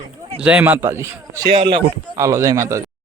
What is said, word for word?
જય માતાજી શેર લખો હાલો જય માતાજી।